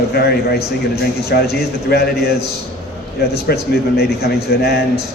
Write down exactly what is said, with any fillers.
A very, very singular drinking strategy is, but the reality is, you know, the spritz movement may be coming to an end.